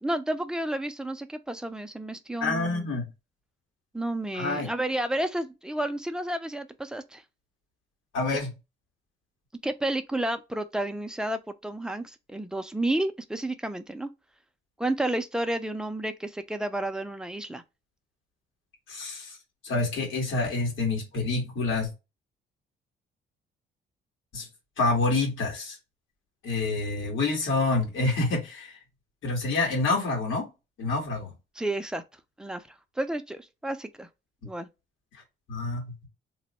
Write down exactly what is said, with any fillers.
No, tampoco yo lo he visto, no sé qué pasó, me, se metió. Ah, No me. A ay, ver, ya, a ver, esta es igual, si no sabes, ya te pasaste. a ver, ¿Qué película protagonizada por Tom Hanks el dos mil específicamente, ¿no? Cuenta la historia de un hombre que se queda varado en una isla. ¿sabes qué? Esa es de mis películas favoritas. Eh, Wilson, eh, pero sería El Náufrago, ¿no? El Náufrago. Sí, exacto, el náufrago. Pero es ch- básica, igual. Ah.